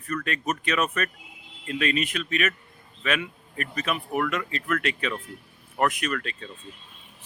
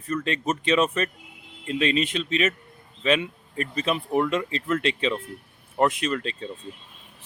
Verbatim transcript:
If you will take good care of it in the initial period, when it becomes older, it will take care of you, or she will take care of you.